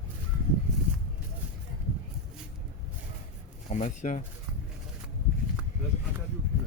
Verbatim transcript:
Pharmacien.